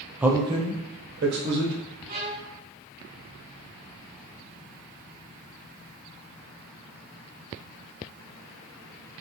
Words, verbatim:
Publican, exquisite.